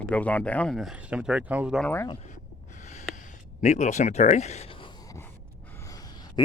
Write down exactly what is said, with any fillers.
goes on down, and the cemetery comes on around. Neat little cemetery.